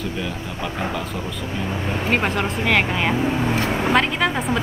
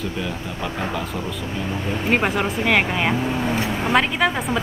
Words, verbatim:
Sudah dapatkan bakso rusuknya, ya? Ini bakso rusuknya ya, Kang ya. Hmm. Kemarin kita udah sempat